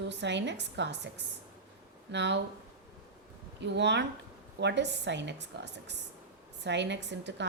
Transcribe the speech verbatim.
So sin x cos x. Now you want what is sin x cos x? Sin x into cos